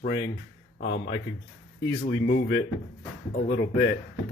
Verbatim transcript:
spring, um, I could easily move it a little bit.